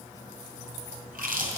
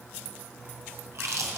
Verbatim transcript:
(no speech)